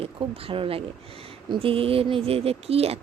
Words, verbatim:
খুব ভালো লাগে, জেগে নিজে যে কী